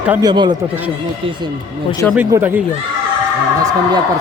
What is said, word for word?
Cambia la dotación. Muchísimo. Pues yo vengo de aquí yo. Las cambia por